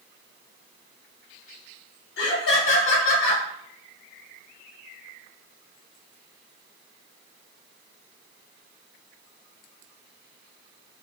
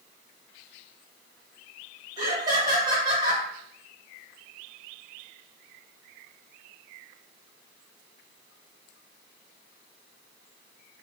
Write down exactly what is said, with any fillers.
(no speech)